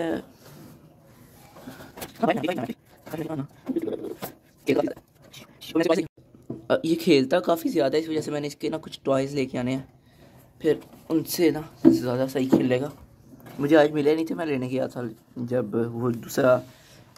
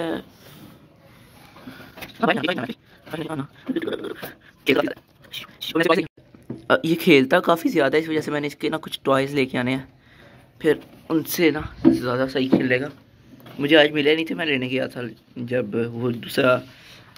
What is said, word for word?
ये खेलता काफ़ी ज़्यादा है, इस वजह से मैंने इसके ना कुछ टॉयज़ लेके आने हैं, फिर उनसे ना ज़्यादा सही खेलेगा। मुझे आज मिले नहीं थे, मैं लेने गया था जब वो दूसरा